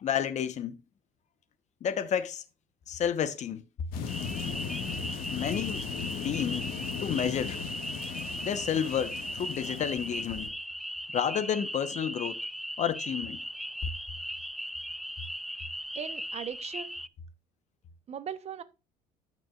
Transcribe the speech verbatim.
validation that affects self esteem. Many being to measure their self worth through digital engagement rather than personal growth or achievement. In addiction, mobile phone